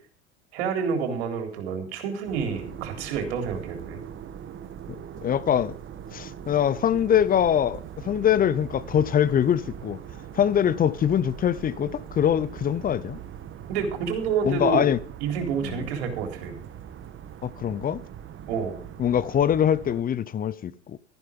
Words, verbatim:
헤아리는 것만으로도 난 충분히 가치가 있다고 생각했는데. 약간 그냥 상대가 상대를 그러니까 더 잘 긁을 수 있고 상대를 더 기분 좋게 할 수 있고 딱 그런 그 정도 아니야? 근데 그 정도만 뭔가 돼도 아니 인생 너무 재밌게 살 것 같아. 아 그런가? 어. 뭔가 거래를 할 때 우위를 점할 수 있고